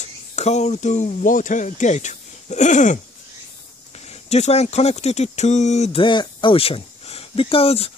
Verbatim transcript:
called water gate. This one connected to the ocean because